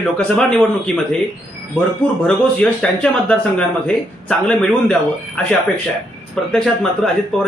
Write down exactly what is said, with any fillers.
लोकसभा निवडणुकीमध्ये भरपूर भरघोस यश त्यांच्या मतदारसंघांमध्ये चांगलं मिळवून द्यावं अशी अपेक्षा आहे. प्रत्यक्षात मात्र अजित पवार